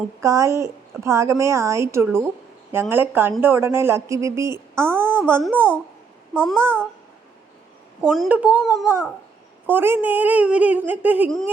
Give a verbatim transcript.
മുക്കാൽ ഭാഗമേ ആയിട്ടുള്ളൂ. ഞങ്ങളെ കണ്ട ഉടനെ ലക്കി ബേബി ആ വന്നോ മമ്മ, കൊണ്ടുപോ മമ്മ. കുറേ നേരം ഇവരിരുന്നിട്ട് ഇങ്ങനെ